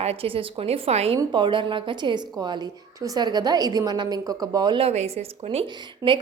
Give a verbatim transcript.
Add చేసేసుకొని fine powder లాగా చేసుకోవాలి. చూసారు కదా, ఇది మనం ఇంకొక బౌల్లో వేసేసుకొని నెక్స్ట్